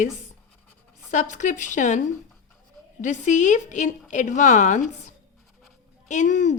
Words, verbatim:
is subscription received in advance in